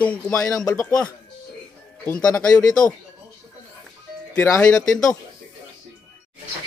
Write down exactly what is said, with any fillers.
gustong kumain ng balbakwa, punta na kayo dito. Tirahin natin to.